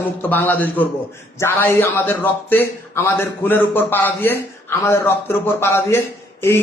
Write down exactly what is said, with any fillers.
মুক্ত বাংলাদেশ গড়ব। যারা এই আমাদের রক্তে আমাদের খুনের উপর পাড়া দিয়ে আমাদের রক্তের উপর পাড়া দিয়ে এই